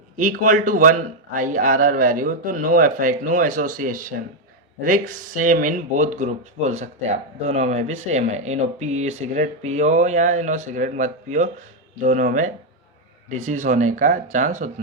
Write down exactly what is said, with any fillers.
Equal to one I R are value, तो no effect, no association, risk same in both group बोल सकते हैं आप, दोनों में भी सेम है। इनो पी सिगरेट पियो या इनो सिगरेट मत पियो, दोनों में डिसीज़ होने का चांस उतना